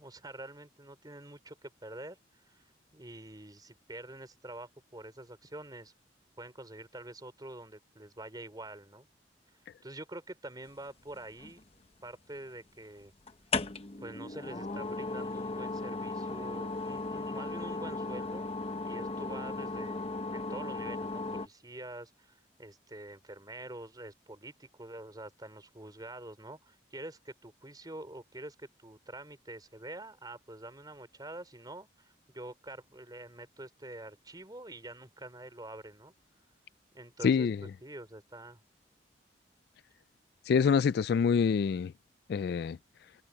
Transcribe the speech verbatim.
O sea, realmente no tienen mucho que perder. Y si pierden ese trabajo por esas acciones, pueden conseguir tal vez otro donde les vaya igual, ¿no? Entonces yo creo que también va por ahí parte de que pues no se les está brindando un buen servicio, un, más bien un buen sueldo, y esto va desde en todos los niveles, ¿no? Policías, este, enfermeros, es, políticos, o sea, hasta en los juzgados, ¿no? ¿Quieres que tu juicio o quieres que tu trámite se vea? Ah, pues dame una mochada, si no, yo le meto este archivo y ya nunca nadie lo abre, ¿no? Entonces, sí, pues sí, o sea, está... Sí, es una situación muy, eh,